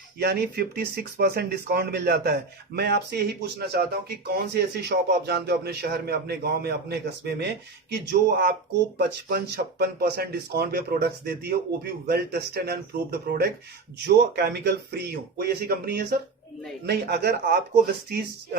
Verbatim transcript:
यानी छप्पन percent discount मिल जाता है। मैं आपसे यही पूछना चाहता हूं कि कौन सी ऐसी शॉप आप जानते हो अपने शहर में, अपने गांव में, अपने कस्बे में कि जो आपको पचपन छप्पन परसेंट डिस्काउंट पे प्रोडक्ट्स देती है, वो भी well tested and proved product जो केमिकल फ्री हो। कोई ऐसी कंपनी है सर? नहीं, नहीं। अगर आपको वेस्टीज